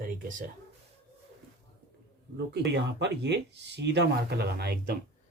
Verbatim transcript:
तरीके से। लोग यहाँ पर ये सीधा मार्कर लगाना है एकदम।